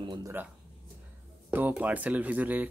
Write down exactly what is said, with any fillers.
বন্ধুরা। তো পার্সেলের ভিতরে